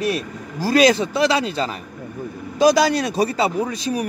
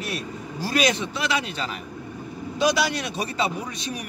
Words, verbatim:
물에서 떠다니잖아요. 떠다니는 거기다 뭐를 심으면